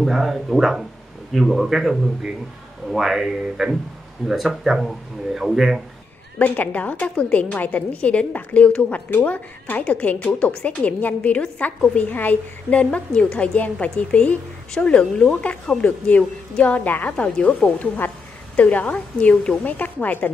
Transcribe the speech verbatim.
đã chủ động kêu gọi các phương tiện ngoài tỉnh như là Sóc Trăng, Hậu Giang. Bên cạnh đó, các phương tiện ngoài tỉnh khi đến Bạc Liêu thu hoạch lúa phải thực hiện thủ tục xét nghiệm nhanh virus SARS-xê o vê hai nên mất nhiều thời gian và chi phí. Số lượng lúa cắt không được nhiều do đã vào giữa vụ thu hoạch. Từ đó, nhiều chủ máy cắt ngoài tỉnh